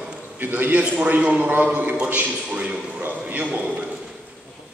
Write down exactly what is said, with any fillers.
під Гаєцьку районну раду і Борщівську районну раду. Є голови.